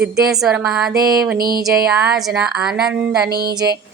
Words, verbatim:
સિદ્ધેશ્વર મહાદેવની જય, આજના આનંદની જય।